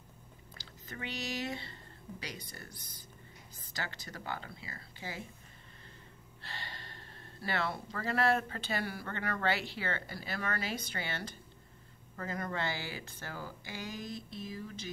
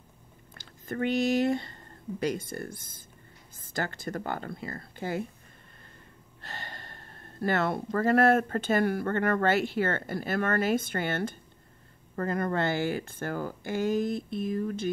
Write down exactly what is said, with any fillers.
three bases stuck to the bottom here, okay? Now, we're going to pretend, we're going to write here an mRNA strand. We're going to write, so A U G